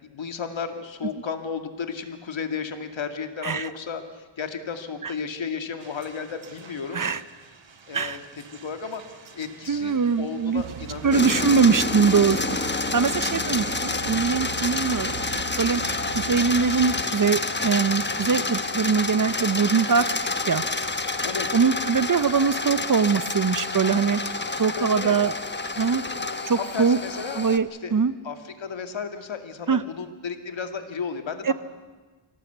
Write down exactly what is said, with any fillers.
bu insanlar soğukkanlı oldukları için mi kuzeyde yaşamayı tercih ettiler ama yoksa gerçekten soğukta yaşaya yaşaya bu hale geldiler bilmiyorum. Ee, teknik olarak ama etkisi hmm, olduğuna inanıyorum. Hiç böyle düşünmemiştim doğru. Ha mesela şey demiştim. Böyle kuzeylilerin ve e, kuzey ırklarının genellikle burnu daha küçük ya. Evet. Onun sebebi havanın soğuk olmasıymış böyle hani soğuk havada ha, çok tam soğuk havayı. İşte Afrika'da vesairede mesela insanlar bunun delikleri biraz daha iri oluyor. Ben de tam